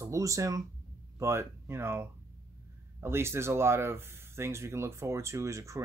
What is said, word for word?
to lose him, but, you know, at least there's a lot of things we can look forward to as a crew